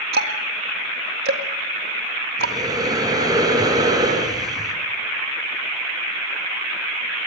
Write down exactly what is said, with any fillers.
(no speech)